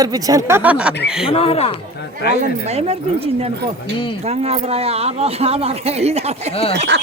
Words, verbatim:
మనోహరా వాళ్ళని భయమర్పించింది అనుకో గంగాధరాయ ఆధారాయ